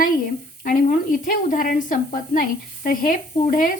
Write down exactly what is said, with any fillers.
नाहीये आणि म्हणून इथे उदाहरण संपत नाही, तर हे पुढे